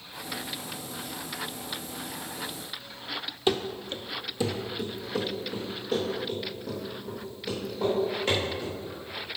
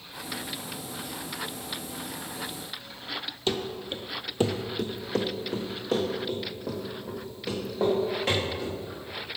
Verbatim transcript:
(no speech)